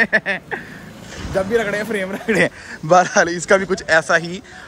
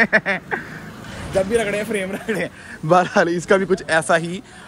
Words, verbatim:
जब भी रगड़े फ्रेम रगड़े। बहरहाल इसका भी कुछ ऐसा ही